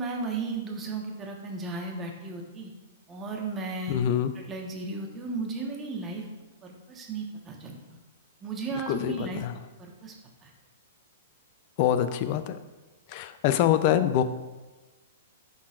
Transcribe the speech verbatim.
मैं वहीं दूसरों की तरह कंझाए बैठी होती और मैं हुँ, हुँ। कॉर्पोरेट लाइफ़ जी रही होती और मुझे मेरी लाइफ़ का पर्पस नहीं पता चलता। मुझे आज बिल्कुल सही मेरी बात लाइफ़ का है। पर्पस पता है। बहुत अच्छी बात है। ऐसा होता है वो